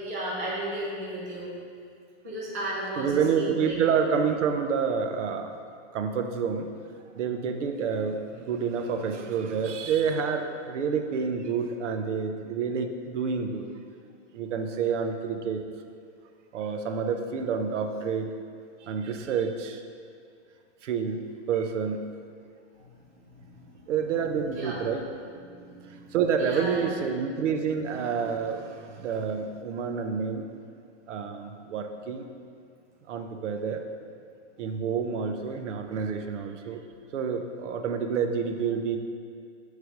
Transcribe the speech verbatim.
Yeah, I really agree with you because I have Because also when you, seen people are like coming from the uh, comfort zone, they will get it uh, good enough of exposure. They are really paying good and they really doing good. We can say on cricket or some other field on doctorate and research field person. Uh, they are doing good, right? yeah, So the revenue is uh, yeah, increasing. Uh, the woman and men uh, working on together in home also in organization also. So automatically G D P will be